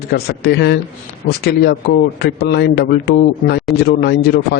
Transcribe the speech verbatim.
कर सकते हैं। उसके लिए आपको triple nine double two nine zero nine zero five